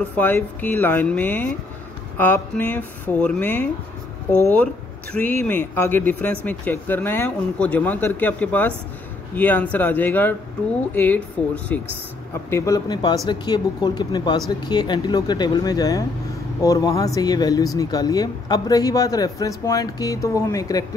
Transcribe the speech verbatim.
Five की line में आपने फोर में और थ्री में आगे डिफरेंस में चेक करना है, उनको जमा करके आपके पास ये आंसर आ जाएगा टू एट फोर सिक्स। आप टेबल अपने पास रखिए, बुक खोल के अपने पास रखिए, एंटीलॉग के टेबल में जाएं और वहाँ से ये वैल्यूज़ निकालिए। अब रही बात रेफरेंस पॉइंट की, तो वो हम एक